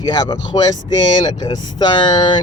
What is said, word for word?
you have a question, a concern,